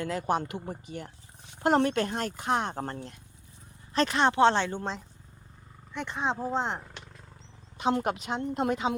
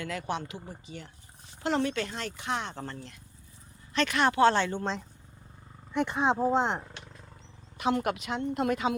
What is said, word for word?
ในความทุกข์เมื่อกี้เพราะเราไม่ไปให้ค่ากับมันไงให้ค่าเพราะอะไรรู้ไหมให้ค่าเพราะว่าทำกับฉันทำไมทำ